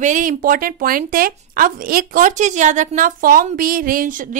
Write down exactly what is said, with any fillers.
Very important point थे। अब एक और चीज याद रखना, फॉर्म बी